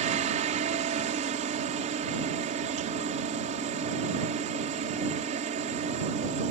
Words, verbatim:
(no speech)